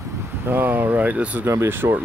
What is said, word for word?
All right, this is going to be a short